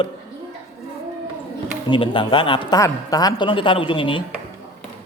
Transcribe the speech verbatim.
Ini bentangkan. Ah, tahan, tahan, tolong ditahan ujung ini.